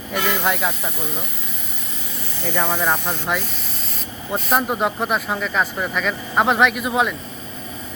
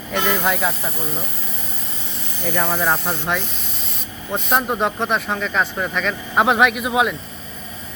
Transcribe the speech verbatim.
এই যে ভাই কাজটা করলো, এই যে আমাদের আফাজ ভাই অত্যন্ত দক্ষতার সঙ্গে কাজ করে থাকেন। আফাজ ভাই কিছু বলেন।